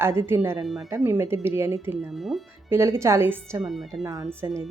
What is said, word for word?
అది తిన్నారనమాట. మేమైతే బిర్యానీ తిన్నాము. పిల్లలకి చాలా ఇష్టం అనమాట నాన్స్ అనేది.